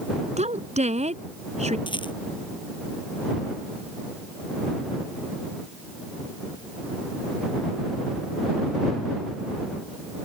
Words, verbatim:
Don't, Dad! Shrieked.